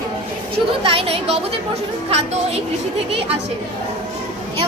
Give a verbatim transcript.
শুধু তাই নয়, গবাদি পশুর খাদ্য এই কৃষি থেকেই আসে।